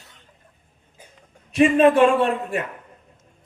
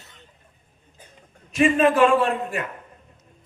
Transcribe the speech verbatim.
चिन्ह घरोघर द्या.